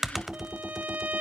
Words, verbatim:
(no speech)